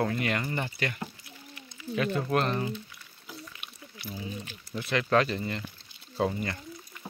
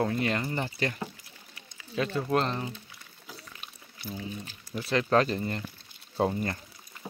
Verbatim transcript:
nhãn đặt chưa cái thứ qua nó sẽ phá chuyện nha cậu nhỉ